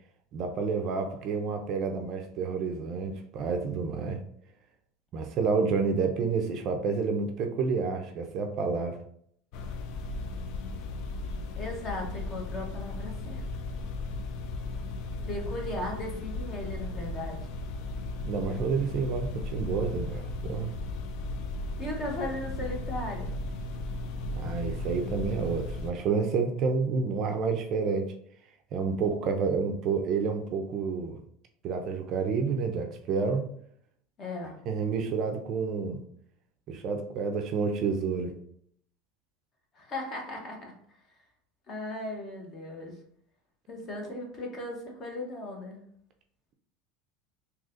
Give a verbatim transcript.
Dá pra levar porque é uma pegada mais terrorizante, pai, e tudo mais. Mas sei lá, o Johnny Depp nesses papéis ele é muito peculiar, acho que essa é a palavra. Exato, encontrou a palavra certa. Peculiar define ele, na verdade. Ainda mais quando ele se envolve com o Tim Burton, cara. E o Cavaleiro Solitário? Ah, esse aí também é outro. Mas pelo menos ele tem um, um ar mais diferente. É um pouco cavaleiro, um pouco, ele é um pouco Piratas do Caribe, né? Jack Sparrow. É. É misturado com. Misturado com a da Timão Tesoura. Ai, meu Deus. O pessoal tem implicância com ele não, né?